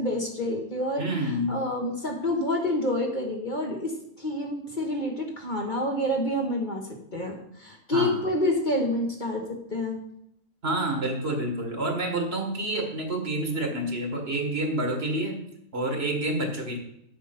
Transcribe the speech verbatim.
Best रहेगी और हुँ। अ, सब लोग बहुत एंजॉय करेंगे और इस थीम से रिलेटेड खाना वगैरह भी हम बनवा सकते हैं। केक हाँ। में भी इसके एलिमेंट्स डाल सकते हैं। हाँ, बिल्कुल, बिल्कुल और मैं बोलता हूँ कि अपने को गेम्स भी रखना चाहिए। देखो एक गेम बड़ों के लिए और एक गेम बच्चों के लिए।